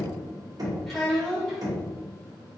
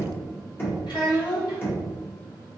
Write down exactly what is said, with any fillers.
Harold